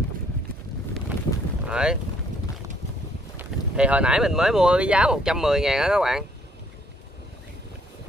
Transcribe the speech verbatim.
Đấy. Thì hồi nãy mình mới mua cái giá một trăm mười ngàn đó các bạn.